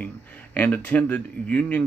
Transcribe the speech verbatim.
and attended Union